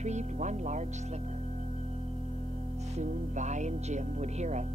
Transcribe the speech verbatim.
retrieved one large slipper. Soon Vi and Jim would hear a